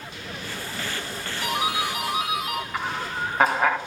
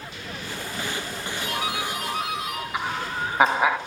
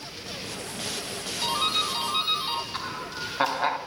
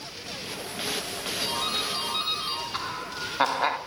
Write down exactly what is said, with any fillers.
(no speech)